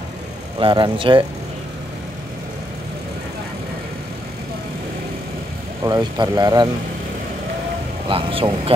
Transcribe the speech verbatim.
Leren sik. Kalau wis bar leren langsung